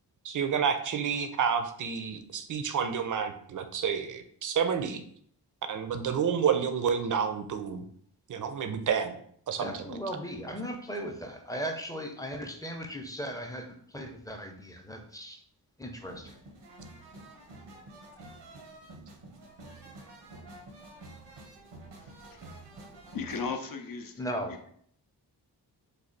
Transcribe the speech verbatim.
So you can actually have the speech volume at, let's say, seventy, and but the room volume going down to, you know, maybe ten or That something could like well that. be. I'm gonna play with that. I actually, I understand what you said. I hadn't played with that idea. That's interesting. You can also use. No.